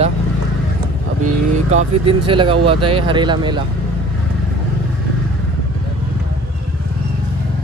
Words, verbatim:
अभी काफ़ी दिन से लगा हुआ था ये हरेला मेला।